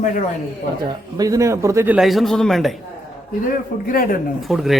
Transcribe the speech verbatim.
ഓയിലാണ്. അപ്പോൾ ഇതിന് പ്രത്യേകിച്ച് ലൈസൻസ് ഒന്നും വേണ്ടേ? ഇത് ഫുഡ് ഗ്രേഡ് തന്നെ. Food grade